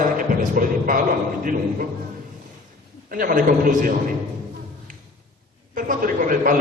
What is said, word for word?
anche per le scuole di Padova, non mi dilungo. Andiamo alle conclusioni. Per quanto riguarda il ballo